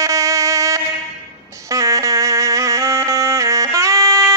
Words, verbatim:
(no speech)